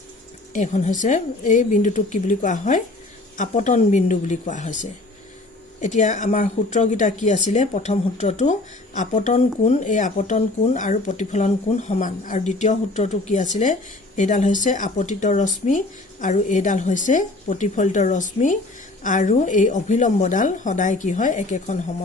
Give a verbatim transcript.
এখন হৈছে এই বিন্দুটোক কি বুলি কোৱা হয় আপতন বিন্দু বুলি কোৱা হৈছে এতিয়া আমাৰ সূত্ৰগিটা কি আছিল প্ৰথম সূত্ৰটো আপতন কোণ এই আপতন কোণ আৰু প্ৰতিফলন কোণ সমান আৰু দ্বিতীয় সূত্ৰটো কি আছিল এডাল হৈছে আপতিত ৰশ্মি আৰু এডাল হৈছে প্ৰতিফলিত ৰশ্মি আৰু এই অভিলম্বডাল সদায় কি হয় একেখন